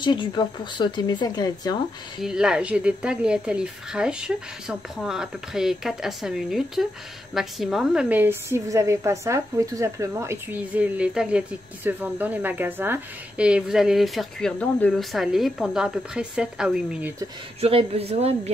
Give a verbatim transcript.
J'ai du beurre pour sauter mes ingrédients. Là, j'ai des tagliatelles fraîches. Ça prend à peu près quatre à cinq minutes maximum. Mais si vous n'avez pas ça, vous pouvez tout simplement utiliser les tagliatelles qui se vendent dans les magasins. Et vous allez les faire cuire dans de l'eau salée pendant à peu près sept à huit minutes. J'aurai besoin bien